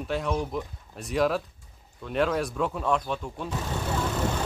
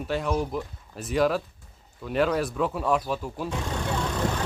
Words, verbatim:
تۄہہِ ہاوو بہٕ زیارت تو نیرو أسۍ برونٛہہ کُن آٹھ وَتو کُن